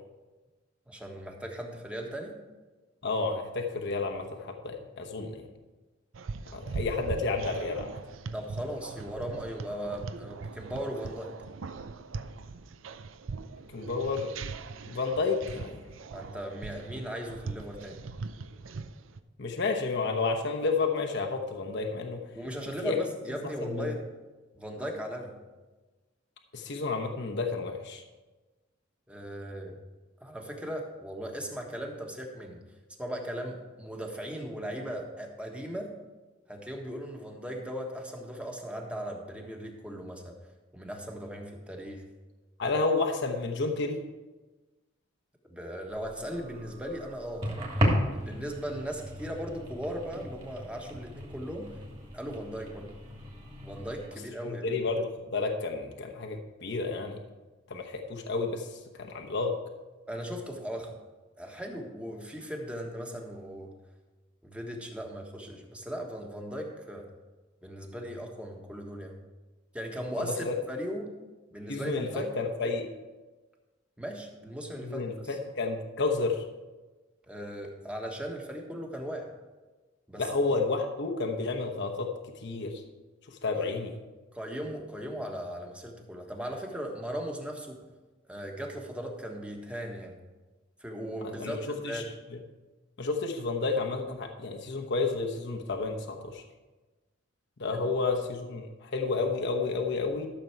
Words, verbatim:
عشان محتاج حد في ريال تاني. اه محتاج في الريال عامة حبة يعني، أظن يعني أي حد هتلاقيه عدى على الريال عامة. طب خلاص يبقى رام يبقى بيكن باور وفان دايك. بيكن باور فان دايك. انت مين عايزه في الليفر تاني؟ مش ماشي، لو عشان ليفر ماشي هحط فان دايك منه، ومش عشان ليفر بس يا ابني والله فان دايك عالمي. السيزون عامة ده كان وحش. أه على فكرة والله اسمع كلام تبسيك مني، اسمع بقى كلام مدافعين ولاعيبة قديمة هتلاقيهم بيقولوا ان فان دايك دوت احسن مدافع اصلا عدى على البريمير ليج كله مثلا، ومن احسن مدافعين في التاريخ. هل هو احسن من جون تيري؟ لو هتسألني بالنسبة لي انا اه بالنسبة لناس كتيرة برضو كبار بقى اللي هم عاشوا الاثنين كلهم قالوا فان دايك برضو. فان دايك كبير قوي. جون تيري برضو خد بالك كان كان حاجة كبيرة يعني، انت ما لحقتوش قوي بس كان عملاق. انا شفته في اواخر حلو، وفي فيرديناند مثلا وفيديتش لا ما يخشش، بس لا فان دايك بالنسبه لي اقوى من كل دول يعني، يعني كان مؤثر في فريقه بالنسبه لي. الموسم اللي فات كان سيء. ماشي الموسم اللي فات كان كسر آه علشان الفريق كله كان واقع، بس لا هو لوحده كان بيعمل غلطات كتير شفتها بعيني. قيمه قيمه على على مسيرته كلها. طب على فكره ما راموس نفسه جات له فترات كان بيتهان يعني في، وبالذات ما شفتش ما شفتش لفان دايك عامه يعني سيزون كويس غير السيزون بتاع ألفين وتسعتاشر ده. هو سيزون حلو قوي قوي قوي قوي